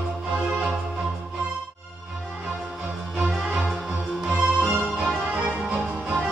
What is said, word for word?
(no speech)